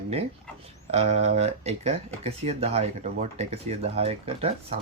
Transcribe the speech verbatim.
එක එකසිය දහයකට වොට් එකසිය දහයකට